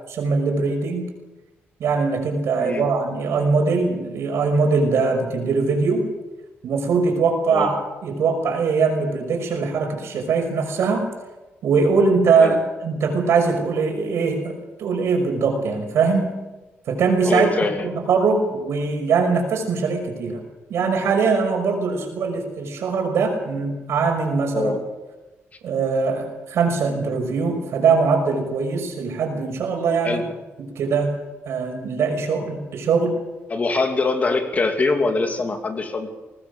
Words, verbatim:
تسمى الليبريتنج، يعني انك انت عباره عن اي اي موديل. الاي اي موديل ده بتدي له فيديو ومفروض يتوقع يتوقع ايه، يعمل بريدكشن لحركه الشفايف نفسها، ويقول انت انت كنت عايز تقول ايه, إيه تقول ايه بالضبط يعني، فاهم؟ فكان بيساعدنا في التقرب، ويعني نفذت مشاريع كتيره. يعني حاليا انا برضو الاسبوع اللي الشهر ده عامل مثلا آه خمسه انترفيو، فده معدل كويس لحد ان شاء الله يعني كده آه نلاقي شغل شغل. ابو حد رد عليك فيهم ولا لسه ما حدش رد؟